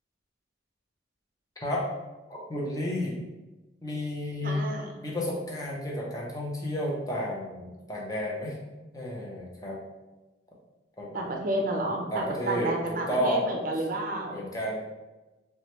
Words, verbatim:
ครับคุณลี่มีค่ะมีประสบการณ์เกี่ยวกับการท่องเที่ยวต่างต่างแดนไหมเออครับประต่างประเทศน่ะเหรอต่างประเทต่างต่างศแดนกับต่างปถูกต้องระเทศเหมือนกันหรือเปล่าเหมือนกัน